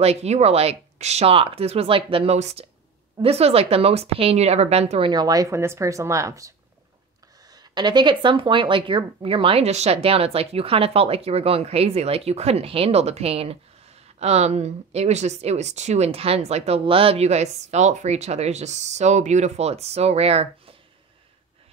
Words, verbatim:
like, you were like shocked. This was like the most, this was like the most pain you'd ever been through in your life when this person left. And I think at some point, like, your, your mind just shut down. It's like, you kind of felt like you were going crazy. Like, you couldn't handle the pain. Um, it was just, it was too intense. Like, the love you guys felt for each other is just so beautiful. It's so rare.